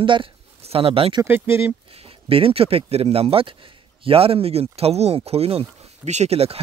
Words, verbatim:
gönder. Sana ben köpek vereyim. Benim köpeklerimden bak. Yarın bir gün tavuğun, koyunun bir şekilde